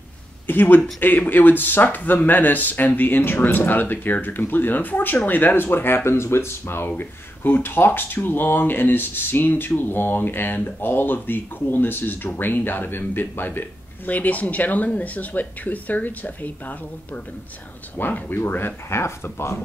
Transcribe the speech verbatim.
he would it, it would suck the menace and the interest out of the character completely. And unfortunately, that is what happens with Smaug, who talks too long and is seen too long, and all of the coolness is drained out of him bit by bit. Ladies and gentlemen, this is what two-thirds of a bottle of bourbon sounds like. Wow, we were at half the bottle.